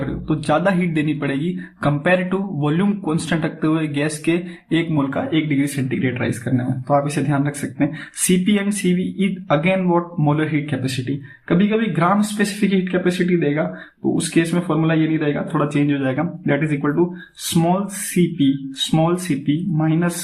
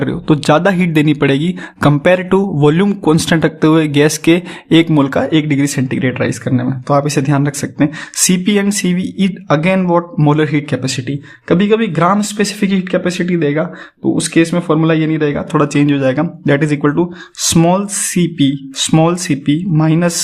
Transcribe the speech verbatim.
रहे हो तो ज्यादा हीट देनी पड़ेगी कंपेयर टू वॉल्यूम कांस्टेंट रखते हुए गैस के एक मोल का एक डिग्री सेंटीग्रेड राइज करने में। तो आप इसे ध्यान रख सकते हैं। CP and CV it again what molar heat capacity. कभी कभी ग्राम स्पेसिफिक हीट कैपेसिटी देगा तो उस केस में फॉर्मूला ये नहीं रहेगा, थोड़ा चेंज हो जाएगा। That is equal to small CP small CP minus